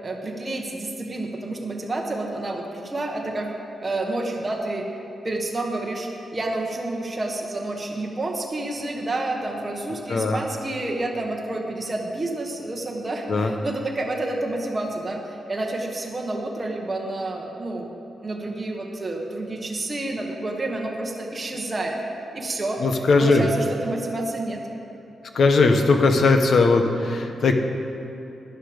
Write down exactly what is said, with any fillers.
э, приклеить дисциплину, потому что мотивация, вот она вот пришла, это как э, ночью, да, ты перед сном говоришь, я научу сейчас за ночь японский язык, да, там французский, Так, испанский, я там открою пятьдесят бизнесов, да, ну да. это такая, вот это, это мотивация, да, и она чаще всего на утро, либо на, ну, на другие вот, э, другие часы, на другое время, оно просто исчезает, и все, Ну скажи, получается, что этой мотивации нет. скажи, что касается вот так